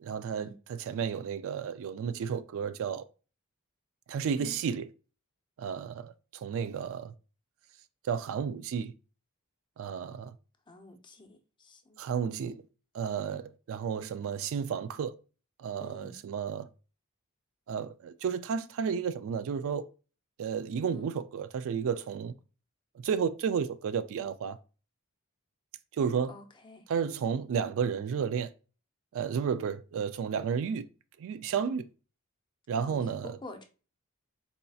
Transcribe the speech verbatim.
然后它它前面有那个有那么几首歌儿叫它是一个系列。呃，从那个叫寒武纪，呃寒武纪，行。寒武纪，呃，然后什么新房客，呃，嗯。什么呃，就是它是它是一个什么呢？就是说，呃，一共五首歌儿，它是一个从最后最后一首歌叫彼岸花。就是说，OK。它是从两个人热恋呃，不是不是，呃，从两个人遇遇相遇，然后哦，一个呢过程。